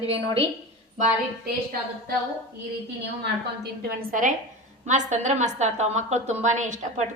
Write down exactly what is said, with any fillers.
ನೋಡಿ ಭಾರಿ ಟೇಸ್ಟ್ ಆಗುತ್ತವು. ಈ ರೀತಿ ನೀವು ಮಾಡ್ಕೊಂಡು ತಿಂತೀವಿ ಅನ್ಸರೆ ಮಸ್ತ್ ಅಂದ್ರೆ ಮಸ್ತ್ ಆಗ್ತಾವ. ಮಕ್ಕಳು ತುಂಬಾನೇ ಇಷ್ಟಪಟ್ಟು